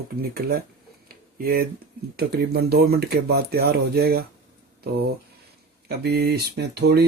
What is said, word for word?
निकला। ये तकरीबन दो मिनट के बाद तैयार हो जाएगा। तो अभी इसमें थोड़ी